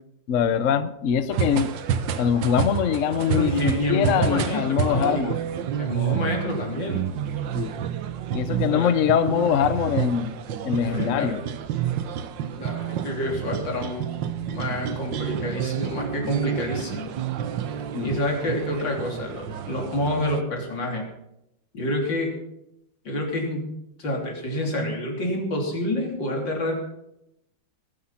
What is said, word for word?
la verdad. Y eso que cuando jugamos no llegamos ni siquiera al, al modo hardcore. Un maestro también. Y eso que no hemos llegado al modo hardcore en, en legendario. Yo creo que eso estará más complicadísimo, más que complicadísimo. Y sabes qué, qué otra cosa, los, los modos de los personajes. Yo creo que, yo creo que, o sea, te soy sincero, yo creo que es imposible jugar Terra